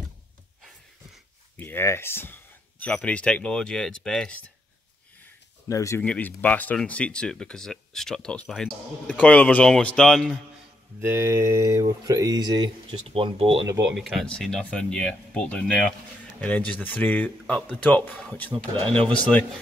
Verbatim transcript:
Yes, Japanese technology at its best. Now see if we can get these bastard seats out because the strut top's behind. The coilover's almost done. They were pretty easy, just one bolt on the bottom, you can't see nothing, yeah, bolt down there. And then just the three up the top, which I'll put that in obviously.